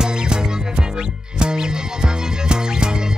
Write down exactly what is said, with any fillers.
(no speech)